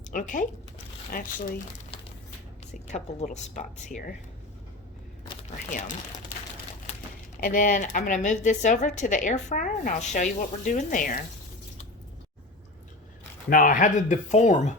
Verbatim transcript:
Okay, actually, see a couple little spots here for him. And then I'm going to move this over to the air fryer and I'll show you what we're doing there. Now I had to deform